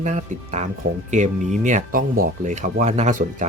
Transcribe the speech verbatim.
น่าติดตามของเกมนี้เนี่ยต้องบอกเลยครับว่าน่าสนใจ